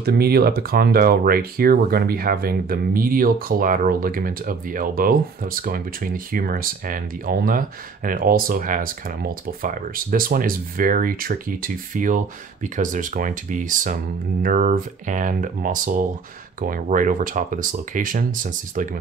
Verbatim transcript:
The medial epicondyle right here, we're going to be having the medial collateral ligament of the elbow that's going between the humerus and the ulna, and it also has kind of multiple fibers. This one is very tricky to feel because there's going to be some nerve and muscle going right over top of this location since these ligaments